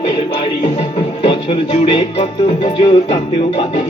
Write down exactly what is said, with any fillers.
বছর জুড়ে কত পুজো তাতেও বাকি